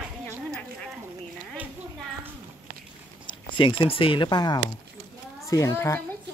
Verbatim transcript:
ยังให้หนักหนักหมุนนี่นะเสียงเซมซีหรือเปล่าเสียงพระ